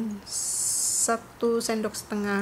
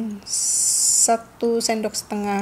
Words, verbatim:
satu sendok setengah.